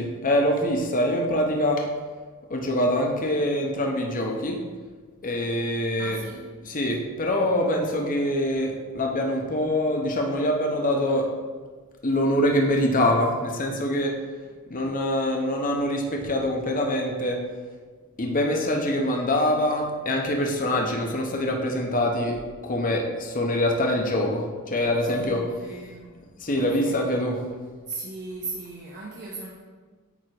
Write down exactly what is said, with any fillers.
Eh, l'ho vista, io in pratica ho giocato anche entrambi i giochi, Ah sì? e sì, però penso che l'abbiano un po', diciamo, non gli abbiano dato l'onore che meritava, nel senso che non, non hanno rispecchiato completamente i bei messaggi che mandava e anche i personaggi non sono stati rappresentati come sono in realtà nel gioco. Cioè, ad esempio, sì, l'hai vista anche tu? Sì, sì, anche io sono